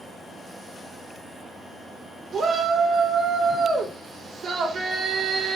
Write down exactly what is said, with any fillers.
(no speech)